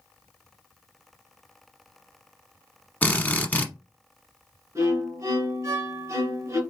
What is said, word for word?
(no speech)